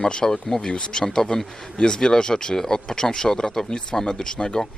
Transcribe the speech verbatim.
Marszałek mówił, sprzętowym jest wiele rzeczy, od, począwszy od ratownictwa medycznego,